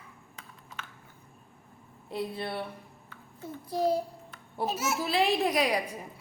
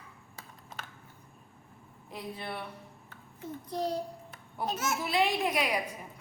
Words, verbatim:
এই যে ও পুতুলেই ঢেকে গেছে।